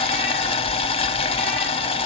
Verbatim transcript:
(no speech)